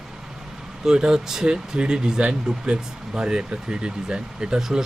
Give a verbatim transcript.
তো এটা হচ্ছে থ্রি ডি ডিজাইন, ডুপ্লেক্স বাড়ির একটা থ্রি ডি ডিজাইন। এটা আসলে